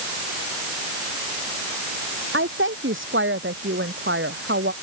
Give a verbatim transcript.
I thank you, Squire, that you inquire how